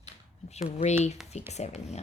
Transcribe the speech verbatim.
I have to refix everything up.